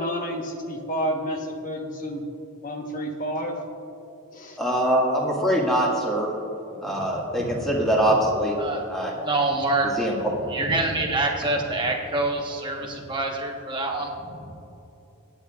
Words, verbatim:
nineteen sixty-five Massey Ferguson one thirty-five? Uh, I'm afraid not, sir. Uh, they consider that obsolete. Uh, no, Mark, you're going to need access to AGCO's service advisor for that one.